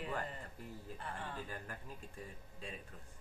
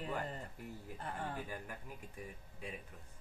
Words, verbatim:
buat, yeah. Tapi uh-huh. Ide dan live ni kita direct terus.